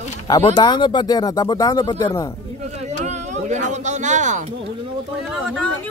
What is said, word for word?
Está votando Paterna, está votando Paterna. Julio no ha votado nada. No, Julio no ha votado nada.